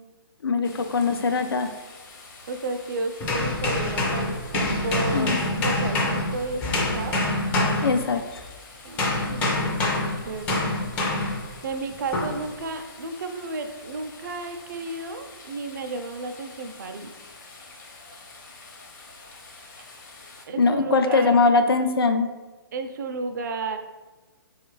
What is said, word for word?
Me tocó conocer allá. O sea, sí, o sí. Exacto. En mi caso nunca, nunca, me hubiera, nunca he querido ni me llamó la atención París. No, ¿cuál te ha llamado la atención? En su lugar